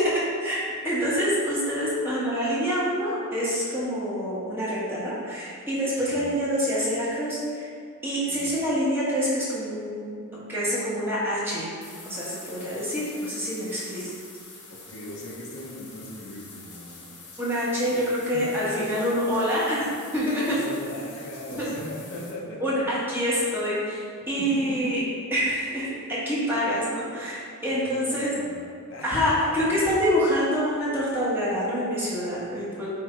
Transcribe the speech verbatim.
Entonces, ustedes cuando la línea uno es como una recta, ¿no? Y después la línea dos se hace la cruz. Y se hizo una línea tres que es como que hace como una H. O sea, se podría decir, no sé si me explico. Ok, o sea, que está una H, yo creo que al final un hola. Un aquí estoy. Y aquí pagas, ¿no? Entonces, ajá, creo que están dibujando una torta ahogada, ¿no? En mi ciudad.